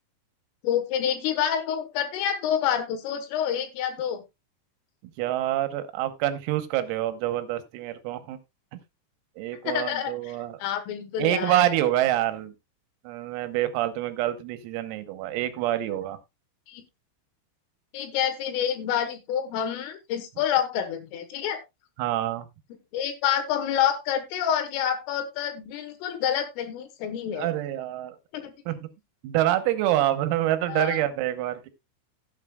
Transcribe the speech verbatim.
तो फिर एक ही बार को करते हैं या दो बार को सोच लो, एक या दो। यार आप कंफ्यूज कर रहे हो अब जबरदस्ती मेरे को। एक बार दो हाँ बार, बिल्कुल एक बार यार। ही होगा यार। अ, मैं बेफालतू में गलत डिसीजन नहीं लूंगा, एक बार ही होगा। ठीक ठीक है, फिर एक बारी को हम इसको लॉक कर देते हैं, ठीक है। हाँ। एक बार को हम लॉक करते हैं और ये आपका उत्तर बिल्कुल गलत नहीं, सही है। अरे यार। डराते क्यों आप? मैं तो डर गया था एक बार की।